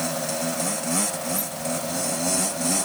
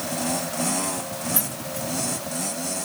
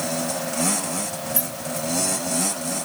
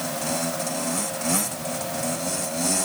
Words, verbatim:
(no speech)